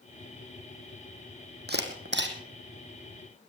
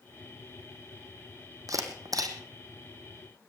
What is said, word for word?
(no speech)